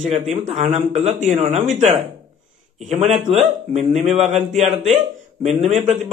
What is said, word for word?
ගතියම තහනම් කරලා තියෙනවා නම් විතරයි. එහෙම නැතුව මෙන්න මේ වගන්ති අර්ථයේ මෙන්න මේ ප්‍රතිපද